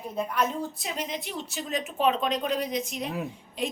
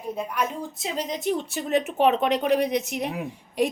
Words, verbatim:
দেখ আলু উচ্ছে ভেজেছি, উচ্ছেগুলো একটু কড়কড়ে করে ভেজেছি রে। এই